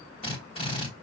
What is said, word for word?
(no speech)